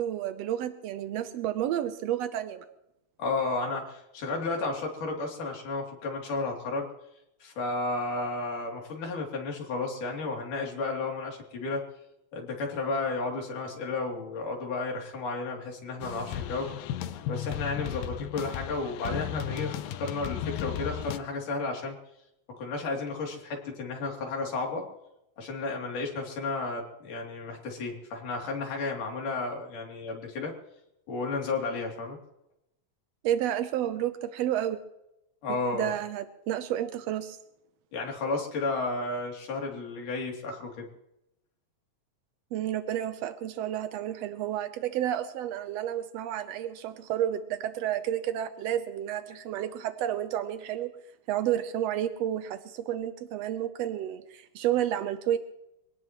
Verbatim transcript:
بلغة يعني بنفس البرمجة بس لغة تانية بقى. اه انا شغال دلوقتي على مشروع التخرج اصلا، عشان انا المفروض كمان شهر هتخرج. فالمفروض ان احنا بنفنشه خلاص يعني، وهنناقش بقى اللي هو المناقشه الكبيره. الدكاتره بقى يقعدوا يسالوا اسئله ويقعدوا بقى يرخموا علينا بحيث ان احنا ما نعرفش نجاوب. بس احنا يعني مظبطين كل حاجه، وبعدين احنا بنيجي اخترنا الفكره وكده اخترنا حاجه سهله، عشان ما كناش عايزين نخش في حته ان احنا نختار حاجه صعبه عشان لا ما نلاقيش نفسنا يعني محتاسين. فاحنا خدنا حاجه معموله يعني قبل كده وقلنا نزود عليها، فاهم؟ ايه ده، ألف مبروك، طب حلو قوي. ده اه هتناقشوا امتى خلاص؟ يعني خلاص كده، الشهر اللي جاي في اخره كده. مم، ربنا يوفقكم ان شاء الله، هتعملوا حلو. هو كده كده اصلا اللي انا بسمعه عن اي مشروع تخرج الدكاتره كده كده لازم انها ترخم عليكم، حتى لو انتوا عاملين حلو هيقعدوا يرخموا عليكم ويحسسوكم ان انتوا كمان ممكن الشغل اللي عملتوه